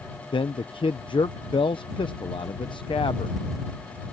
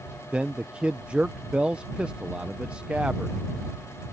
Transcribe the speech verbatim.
Then the kid jerked Belle's pistol out of its scabbard.